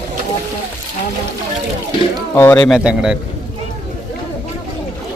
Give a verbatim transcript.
ஒரே மாதிரி தேங்கடா இருக்கு.